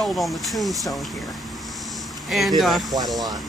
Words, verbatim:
on the tombstone here. And uh, quite a lot.